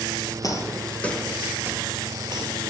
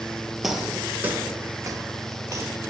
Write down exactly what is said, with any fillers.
(no speech)